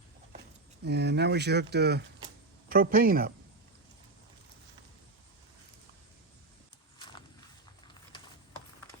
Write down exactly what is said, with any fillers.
And now we should hook the propane up.